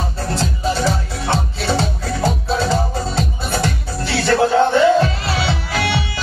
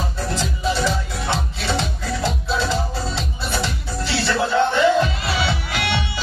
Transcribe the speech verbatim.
(no speech)